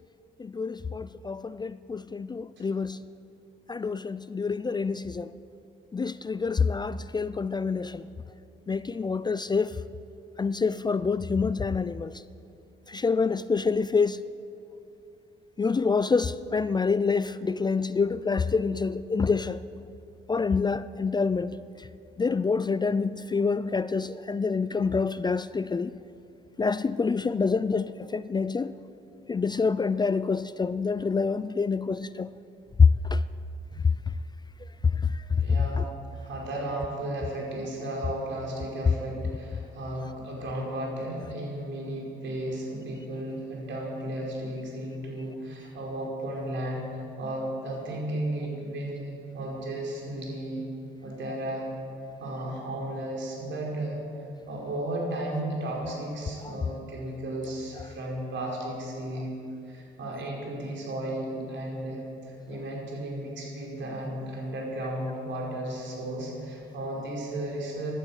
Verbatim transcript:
in tourist spots often get pushed into rivers and oceans during the rainy season. This triggers large scale contamination, making water safe unsafe for both humans and animals. Fishermen especially face huge losses when marine life declines due to plastic inge- ingestion or entla- entanglement. Their boats return with fewer catches and their income drops drastically. Plastic pollution doesn't just affect nature, it disrupts entire ecosystem that rely on clean ecosystem. Yeah, other harmful effect is uh, how plastic affect uh, groundwater in many places. People dump plastics into a open land or uh, thinking it will uh, just leave uh, there are uh, harmless, but uh, uh, over time the toxic uh, chemicals from plastic seep uh, into the soil and eventually mix with the un- underground water source. Uh, this uh, result